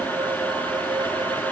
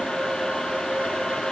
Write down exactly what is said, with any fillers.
(no speech)